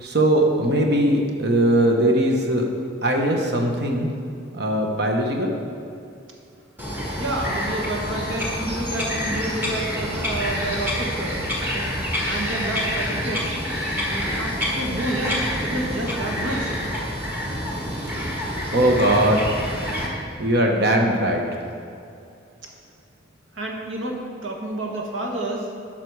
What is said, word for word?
So maybe uh, there is, uh, I guess, something uh, biological. Yeah, okay, but but then if you look at if you look at uh, the picture and the duck as it is, you can't say this. It is just vibration. Oh God, you are damn right. And you know, talking about the fathers,